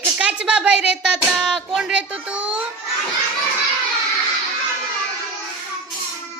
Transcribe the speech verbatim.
કાચબાભાઈ રહેતા હતા. કોણ રહેતું હતું?